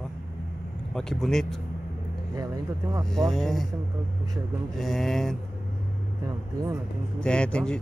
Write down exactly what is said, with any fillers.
Olha que bonito. Ela ainda tem uma porta, é. Você não tá enxergando direito. É. Tem antena, tem tudo. Tem, tem de...